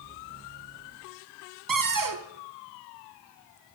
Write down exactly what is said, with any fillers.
(no speech)